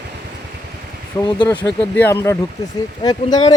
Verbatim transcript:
সমুদ্র সৈকত দিয়ে আমরা ঢুকতেছি। কোন জায়গায়